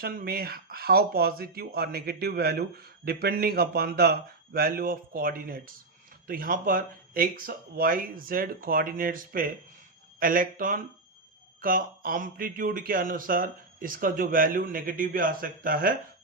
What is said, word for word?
may have positive or negative value depending upon the value of coordinates. तो यहाँ पर x, y, z coordinates पे electron का amplitude के अनुसार इसका जो वैल्यू नेगेटिव भी आ सकता है